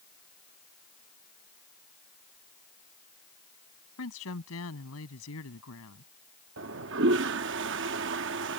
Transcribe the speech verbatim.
Prince jumped down and laid his ear to the ground.